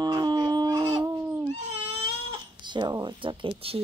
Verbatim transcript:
就这个气。